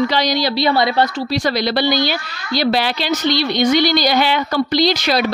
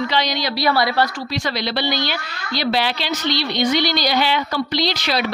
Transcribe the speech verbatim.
इनका यानी अभी हमारे पास टू पीस अवेलेबल नहीं है। ये बैक एंड स्लीव इजीली है, कंप्लीट शर्ट